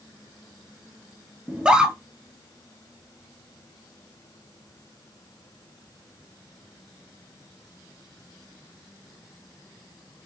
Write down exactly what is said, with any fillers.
(no speech)